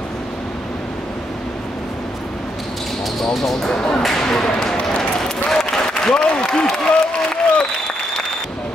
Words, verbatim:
Handen, handen, handen. Go, keep going up!